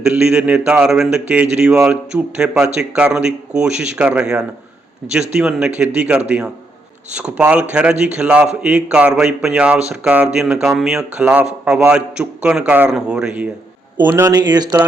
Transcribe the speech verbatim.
ਦਿੱਲੀ ਦੇ ਨੇਤਾ ਅਰਵਿੰਦ ਕੇਜਰੀਵਾਲ ਝੂਠੇ ਪਰਚੇ ਕਰਨ ਦੀ ਕੋਸ਼ਿਸ਼ ਕਰ ਰਹੇ ਹਨ, ਜਿਸ ਦੀ ਮੈਂ ਨਿਖੇਧੀ ਕਰਦੀ ਹਾਂ। ਸੁਖਪਾਲ ਖਹਿਰਾ ਜੀ ਖਿਲਾਫ ਇਹ ਕਾਰਵਾਈ ਪੰਜਾਬ ਸਰਕਾਰ ਦੀਆਂ ਨਾਕਾਮੀਆਂ ਖਿਲਾਫ ਆਵਾਜ਼ ਚੁੱਕਣ ਕਾਰਨ ਹੋ ਰਹੀ ਹੈ। ਉਹਨਾਂ ਨੇ ਇਸ ਤਰ੍ਹਾਂ